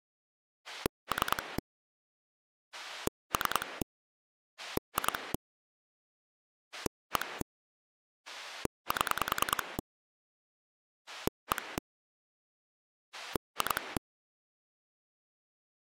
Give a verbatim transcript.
(no speech)